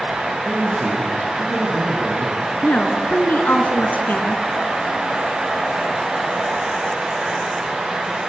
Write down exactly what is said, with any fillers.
No, pretty awful skin.